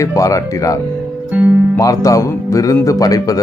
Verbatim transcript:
பாராட்டினார். மார்த்தாவும் விருந்து படைப்பதற்கு